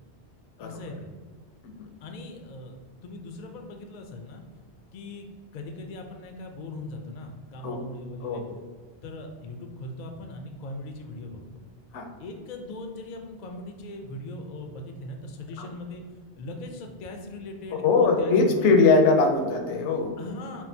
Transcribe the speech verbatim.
असं आहे ते. आणि तुम्ही दुसरं पण बघितलं असेल ना, की कधी-कधी आपण नाही का बोर होऊन जातो ना हो, कामामुळे हो. वगैरे, तर YouTube खोलतो आपण आणि कॉमेडीचे व्हिडिओ बघतो. हां. एक दोन जरी आपण कॉमेडीचे व्हिडिओ अ, बघितले ना, तर हां. सजेशनमध्ये लगेच त्याच रिलेटेड हो, किंवा त्याच हेच फीड गोष्टी यायला लागून जाते. हो. हां.